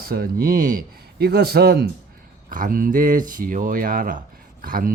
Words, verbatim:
쓰니 이것은 간대지요야라. 간